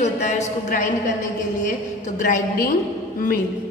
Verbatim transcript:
होता है इसको ग्राइंड करने के लिए, तो ग्राइंडिंग मिल।